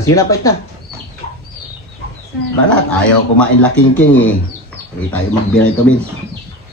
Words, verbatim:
Sige na, pait na. Balat, ayaw kumain laking king eh. Hindi tayo magbira ito, Vince.